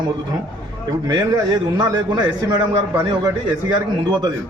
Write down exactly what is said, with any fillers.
మొద్దుతాం. ఇప్పుడు మెయిన్గా ఏది ఉన్నా లేకున్నా ఎస్సీ మేడం గారి పని ఒకటి, ఎస్సీ గారికి ముందు పోతుంది.